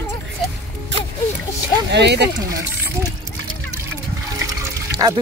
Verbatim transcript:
এই দেখুন মাছ।